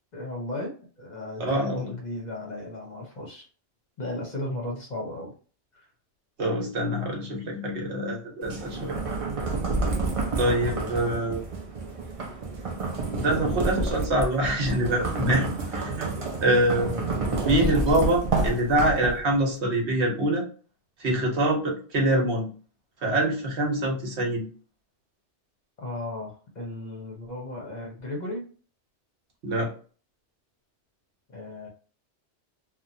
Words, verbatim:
إيه والله. آه، دي اه معلومة والله. جديدة على لا معرفهاش. لا الأسئلة المرة دي صعبة أوي. طب استنى احاول اشوف لك حاجة اسهل شوية. طيب آه، لا طب خد اخر سؤال صعب بقى عشان نبقى في دماغي. آه، مين البابا اللي دعا إلى الحملة الصليبية الأولى في خطاب كليرمون في ألف وخمسة وتسعين؟ اه اللي هو آه، جريجوري. لا. آه،